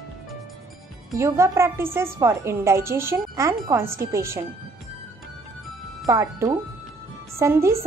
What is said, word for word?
Yoga practices for indigestion and constipation. Part two. Sandhi